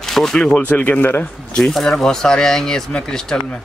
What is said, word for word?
Totally wholesale के अंदर है जी। कलर बहुत सारे आएंगे इसमें क्रिस्टल में।